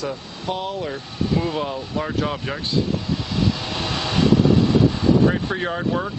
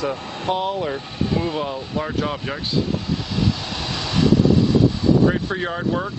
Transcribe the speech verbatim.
to haul or move uh, large objects. Great for yard work.